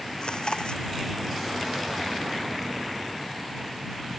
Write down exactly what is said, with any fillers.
(no speech)